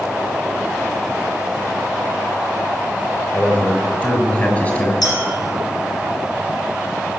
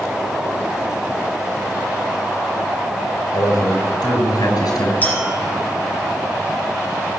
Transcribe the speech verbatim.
However, two attempts still.